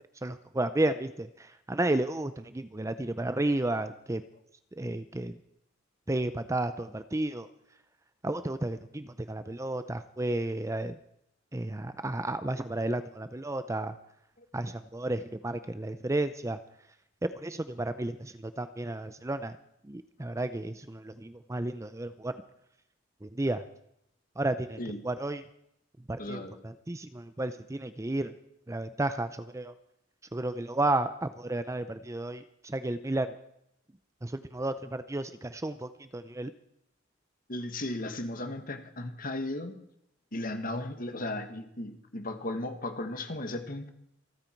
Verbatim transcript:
son los que juegan bien, ¿viste? A nadie le gusta un equipo que la tire para arriba, que, eh, que pegue patadas todo el partido. A vos te gusta que tu equipo tenga la pelota, juegue, eh, eh, a- a- vaya para adelante con la pelota, haya jugadores que marquen la diferencia. Es por eso que para mí le está yendo tan bien a Barcelona y la verdad que es uno de los equipos más lindos de ver jugar hoy en día. Ahora tiene que Y, jugar hoy un o partido sea, importantísimo en el cual se tiene que ir la ventaja, yo creo. Yo creo que lo va a poder ganar el partido de hoy, ya que el Milan los últimos dos o tres partidos se cayó un poquito de nivel. li- sí, lastimosamente han, han caído y le han dado, un- le- o sea, y, y, y para colmo, pa' colmo es como ese ping